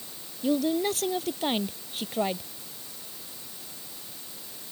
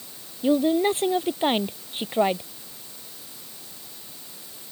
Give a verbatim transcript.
"You'll do nothing of the kind," she cried.